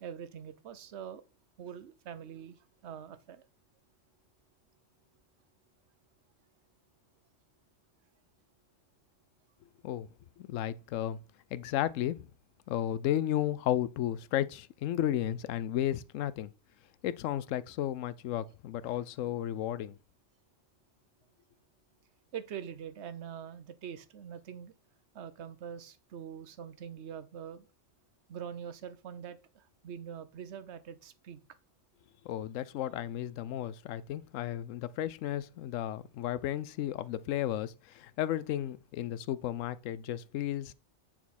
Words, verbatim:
everything. It was a whole family uh, affair. Oh, like uh, exactly. Oh, they knew how to stretch ingredients and waste nothing. It sounds like so much work, but also rewarding. It really did, and uh, the taste, nothing uh, compares to something you have uh, grown yourself on that been uh, preserved at its peak. Oh, that's what I miss the most. I think I have the freshness, the vibrancy of the flavors. Everything in the supermarket just feels